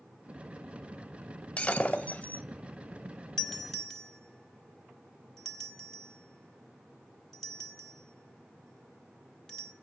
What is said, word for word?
(no speech)